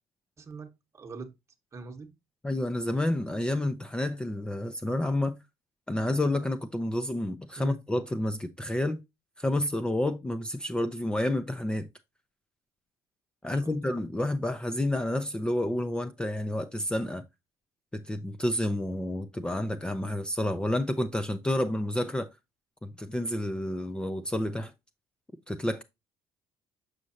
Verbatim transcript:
حاسس انك غلطت، فاهم قصدي؟ ايوه، انا زمان ايام امتحانات الثانويه العامه، انا عايز اقول لك انا كنت منتظم خمس مم. صلوات في المسجد، تخيل. خمس صلوات ما بسيبش برضه فيهم ايام امتحانات. عارف انت الواحد بقى حزين على نفسه، اللي هو يقول هو انت يعني وقت الزنقه بتنتظم وتبقى عندك اهم حاجه الصلاه، ولا انت كنت عشان تهرب من المذاكره كنت تنزل وتصلي تحت وتتلك؟